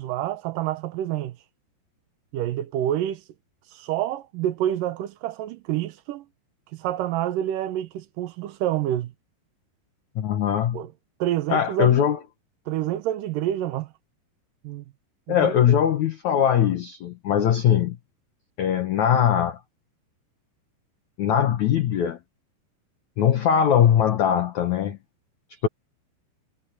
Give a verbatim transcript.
lá, Satanás está presente. E aí depois, só depois da crucificação de Cristo, que Satanás ele é meio que expulso do céu mesmo. Uhum. trezentos, ah, anos, já... trezentos anos de igreja, mano. É, eu já ouvi falar isso, mas assim, é, na, na Bíblia não fala uma data, né? Tipo,